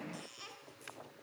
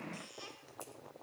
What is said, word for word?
(no speech)